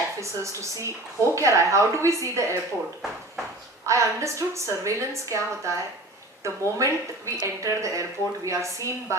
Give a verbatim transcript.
officers to see हो क्या रहा है, how do we see the airport. I understood surveillance क्या होता है. The moment we enter the airport, we are seen by